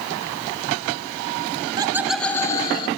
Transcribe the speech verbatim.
(no speech)